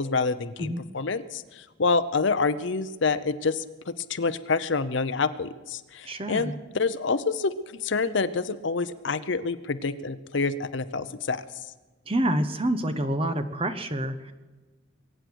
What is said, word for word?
rather than game Mhm. performance, while other argues that it just puts too much pressure on young athletes. And Sure. there's also some concern that it doesn't always accurately predict a player's N F L success. Yeah, it sounds like a lot of pressure.